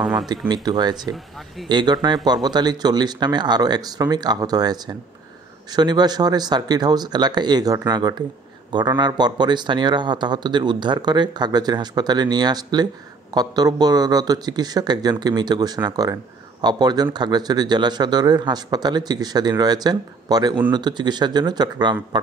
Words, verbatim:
মর্মান্তিক মৃত্যু হয়েছে। এই ঘটনায় পর্বতালী চল্লিশ নামে আরও এক শ্রমিক আহত হয়েছেন। শনিবার শহরের সার্কিট হাউস এলাকায় এই ঘটনা ঘটে। ঘটনার পরপরই স্থানীয়রা হতাহতদের উদ্ধার করে খাগড়াছড়ি হাসপাতালে নিয়ে আসলে কর্তব্যরত চিকিৎসক একজনকে মৃত ঘোষণা করেন। অপরজন খাগড়াছড়ি জেলা সদরের হাসপাতালে চিকিৎসাধীন রয়েছেন। পরে উন্নত চিকিৎসার জন্য চট্টগ্রাম